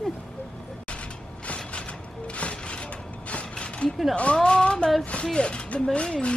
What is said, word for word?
You can almost hit the moon.